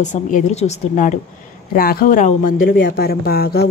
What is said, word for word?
కోసం ఎదురు చూస్తున్నాడు. రాఘవరావు మందుల వ్యాపారం బాగా